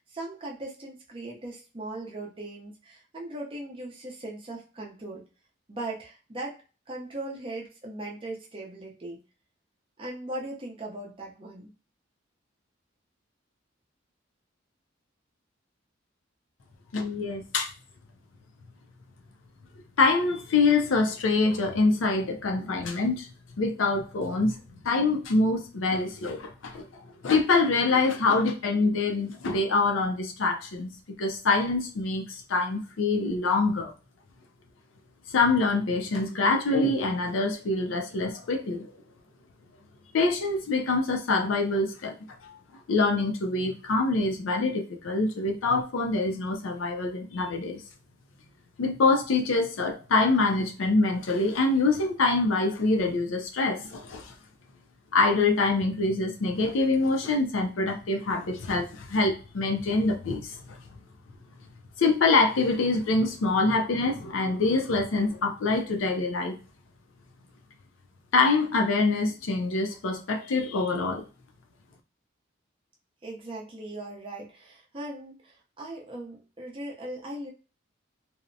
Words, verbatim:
Some contestants create a small routines, and routine gives a sense of control, but that control helps mental stability. And what do you think about that one? Yes. Time feels uh, strange uh, inside confinement without phones. Time moves very slow. People realize how dependent they are on distractions because silence makes time feel longer. Some learn patience gradually and others feel restless quickly. Patience becomes a survival skill. Learning to wait calmly is very difficult. Without phone, there is no survival nowadays. Because teaches uh, time management mentally and using time wisely reduces stress. Idle time increases negative emotions and productive habits help, help maintain the peace. Simple activities bring small happiness and these lessons apply to daily life. Time awareness changes perspective overall. Exactly, you're right. And I um, re- I